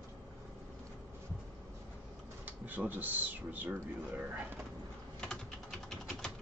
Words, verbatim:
So I'll just reserve you there.